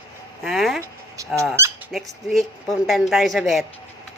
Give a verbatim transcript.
Ha? Oh, next week, punta na tayo sa vet.